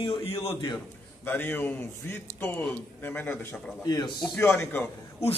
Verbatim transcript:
e Lodeiro. Daria um Vitor... É melhor deixar pra lá. Isso. O pior em campo. O